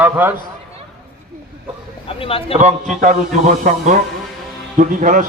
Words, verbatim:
এবং চিতারু যুব সংঘ দুটি খেলা